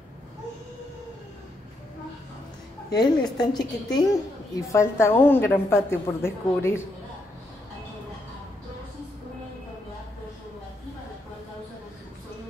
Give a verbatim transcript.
Él es tan chiquitín y falta un gran patio por descubrir.